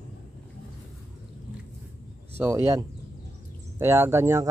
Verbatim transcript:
So ayan, kaya ganyan